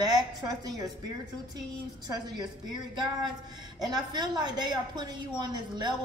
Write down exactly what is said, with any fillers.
back, trusting your spiritual teams, trusting your spirit guides. And I feel like they are putting you on this level